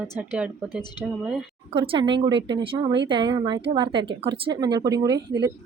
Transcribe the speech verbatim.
ചട്ടി അടുപ്പത്ത് വെച്ചിട്ട് നമ്മൾ കുറച്ച് എണ്ണയും കൂടി ഇട്ടതിന് ശേഷം നമ്മൾ ഈ തേങ്ങ നന്നായിട്ട് വറുത്തരയ്ക്കുക. കുറച്ച് മഞ്ഞൾപ്പൊടിയും കൂടി ഇതിൽ